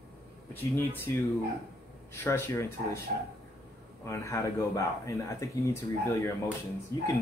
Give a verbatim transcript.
but you need to trust your intuition on how to go about. And I think you need to reveal your emotions. You can